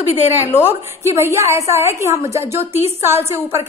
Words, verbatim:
भी दे रहे हैं लोग कि भैया ऐसा है कि हम जो तीस साल से ऊपर